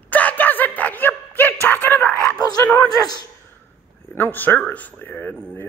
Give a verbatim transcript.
That doesn't, that you, you're talking about apples and oranges. No, seriously.